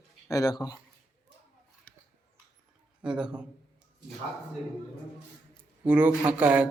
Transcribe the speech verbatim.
এই দেখো এই দেখো পুরো ফাঁকা।